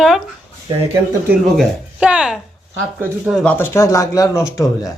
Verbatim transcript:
কেন তো তুলবো কে কে হাত কইতে তো বাতাসটা লাগলে আর নষ্ট হয়ে যায়